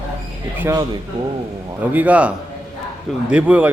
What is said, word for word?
샤워도 있고 여기가 좀 내보여가지고